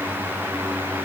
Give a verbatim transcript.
(no speech)